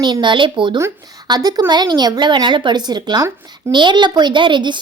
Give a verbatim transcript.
இருந்தாலே போதும். அதுக்கு மேலே நீங்கள் எவ்வளோ வேணாலும் படிச்சிருக்கலாம். நேரில் போய் தான் ரெஜிஸ்டர்